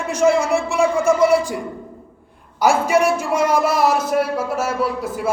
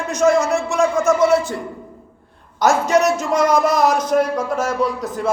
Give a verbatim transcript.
বিষয়ে অনেকগুলো কথা বলেছি। আজকের জুমা আবার সেই কথাটাই বলতেছি।